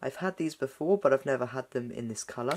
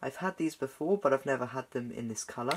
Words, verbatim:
I've had these before, but I've never had them in this colour.